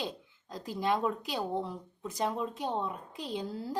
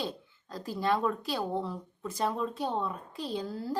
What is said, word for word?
തിന്നാൻ കൊടുക്കുക, പിടിച്ചാൻ കൊടുക്കുക, ഉറക്കുക, എന്താ